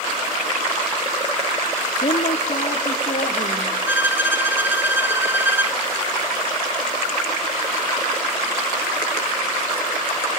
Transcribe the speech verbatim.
In they fell before him.